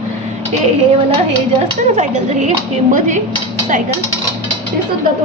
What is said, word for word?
हे हे मला हे जे असतं ना सायकलचं हे हे मध्ये सायकल ते सुद्धा